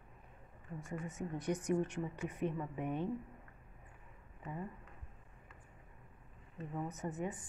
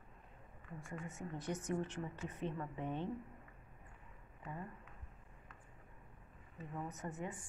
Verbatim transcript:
Vamos fazer o seguinte, esse último aqui firma bem, tá? E vamos fazer assim.